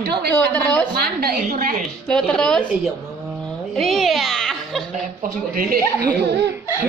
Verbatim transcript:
Tuh wis mandek iku rek. Lho terus. Iya, iya. Repot kok Dek. Ayo.